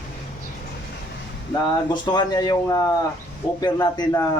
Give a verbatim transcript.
Na gustuhan niya yung uh, offer natin na